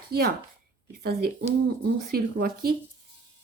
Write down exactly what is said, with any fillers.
aqui, ó, e fazer um, um círculo aqui